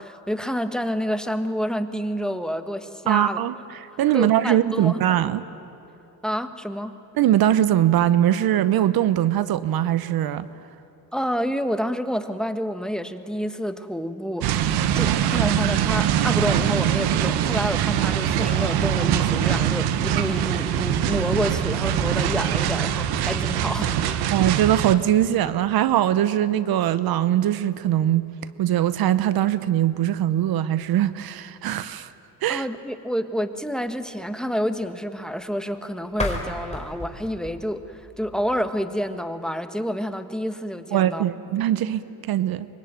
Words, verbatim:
我就看他站在那个山坡上盯着我，给我吓的，啊，那你们都不当时怎么敢动办？啊！什么？那你们当时怎么办？你们是没有动等他走吗？还是？呃，因为我当时跟我同伴，就我们也是第一次徒步，就看到他的他他不动，然后我们也不动。后来我看他就确实没有动的意思，我们两个就一步一步一步挪过去，然后挪得远了一点，然后才停好。哦，真的好惊险啊！还好就是那个狼，就是可能，我觉得我猜他当时肯定不是很饿，还是啊，对我我进来之前看到有警示牌儿说是可能会有胶囊，我还以为就就偶尔会见到吧，结果没想到第一次就见到。我的天，那这感觉。